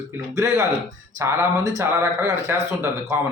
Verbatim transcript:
ఉగ్రే కాదు, చాలా మంది చాలా రకాలుగా అక్కడ చేస్తుంటారు కామన్.